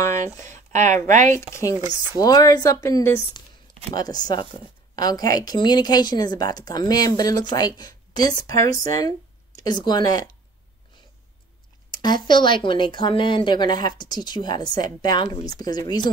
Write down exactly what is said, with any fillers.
All right, King of Swords up in this mother sucker. Okay, communication is about to come in, but it looks like this person is going to, I feel like when they come in, they're going to have to teach you how to set boundaries, because the reason